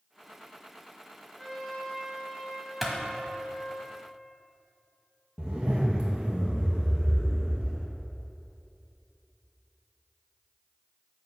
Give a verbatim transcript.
(no speech)